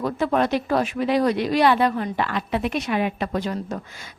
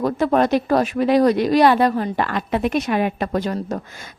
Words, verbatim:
করতে পড়াতে একটু অসুবিধাই হয়ে যায় ওই আধা ঘন্টা, আটটা থেকে সাড়ে আটটা পর্যন্ত।